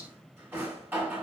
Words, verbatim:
(no speech)